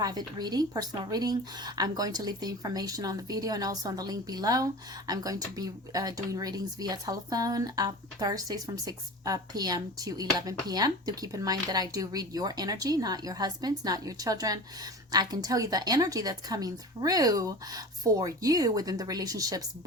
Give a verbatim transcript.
private reading, personal reading. I'm going to leave the information on the video and also on the link below. I'm going to be uh, doing readings via telephone uh, Thursdays from six p m to eleven p m Do keep in mind that I do read your energy, not your husband's, not your children. I can tell you the energy that's coming through for you within the relationships,